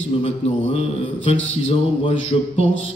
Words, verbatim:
Maintenant, hein, vingt-six ans, moi je pense